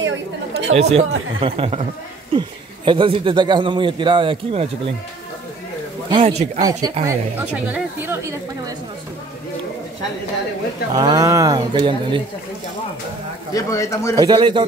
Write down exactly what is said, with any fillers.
Hoy usted no colabora. Es cierto. Esta sí te está quedando muy estirada de aquí, mira, chiquilín. Ay, chica, ay, chica, ay, ay. O sea, yo les estiro y después le voy a hacer así. Ah, ok, ya entendí. Sí, porque ahí está muy... Ahí está listo.